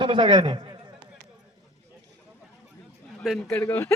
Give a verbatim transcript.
तुम्ही सगळ्यांनी